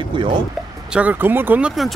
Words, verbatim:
있고요. 자, 그 건물 건너편